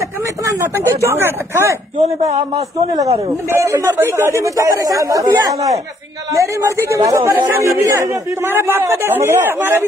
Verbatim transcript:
मैं तुम्हारा नौटंकी क्यों कर रखा है? क्यों नहीं आप मास्क क्यों नहीं लगा रहे हो? मेरी मर्जी की वजह मुझे परेशानी होती है, मेरी मर्जी की मुझे परेशानी होती है। तुम्हारे बाप का देश नहीं है, हमारा